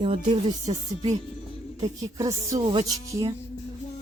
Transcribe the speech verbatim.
І от дивлюся собі такі красувочки.